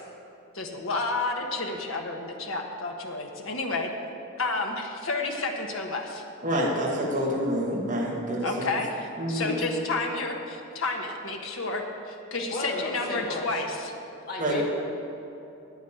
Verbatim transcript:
There's a lot of chitter-chatter in the chat about droids. Anyway, um, thirty seconds or less. Right, that's the golden rule, right? Okay, mm-hmm. So just time your, time it, make sure, because you said your number twice. I right.